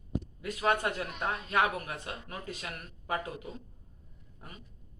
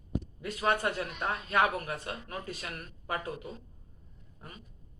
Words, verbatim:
विश्वाचा जनता ह्या अभंगाचं नोटिशन पाठवतो.